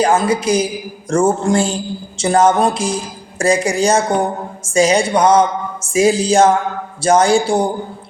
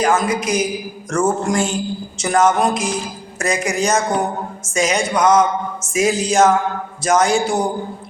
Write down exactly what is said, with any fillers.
अंग के रूप में चुनावों की प्रक्रिया को सहज भाव से लिया जाए तो